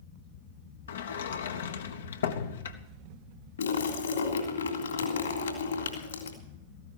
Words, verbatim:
(no speech)